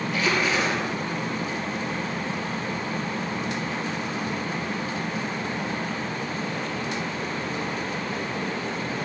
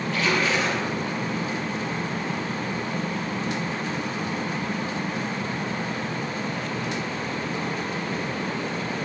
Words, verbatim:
(no speech)